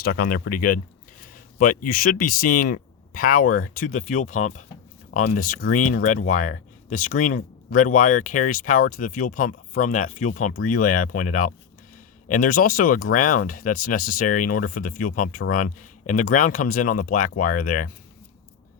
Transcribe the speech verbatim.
stuck on there pretty good. But you should be seeing power to the fuel pump on this green red wire. This green red wire carries power to the fuel pump from that fuel pump relay I pointed out. And there's also a ground that's necessary in order for the fuel pump to run. And the ground comes in on the black wire there.